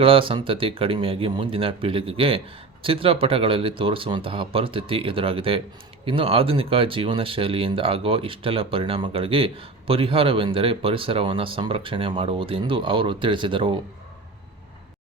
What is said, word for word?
ಗಳ ಸಂತತಿ ಕಡಿಮೆಯಾಗಿ ಮುಂದಿನ ಪೀಳಿಗೆಗೆ ಚಿತ್ರಪಟಗಳಲ್ಲಿ ತೋರಿಸುವಂತಹ ಪರಿಸ್ಥಿತಿ ಎದುರಾಗಿದೆ. ಇನ್ನು ಆಧುನಿಕ ಜೀವನ ಶೈಲಿಯಿಂದ ಆಗುವ ಇಷ್ಟೆಲ್ಲ ಪರಿಣಾಮಗಳಿಗೆ ಪರಿಹಾರವೆಂದರೆ ಪರಿಸರವನ್ನು ಸಂರಕ್ಷಣೆ ಮಾಡುವುದು ಎಂದು ಅವರು ತಿಳಿಸಿದರು.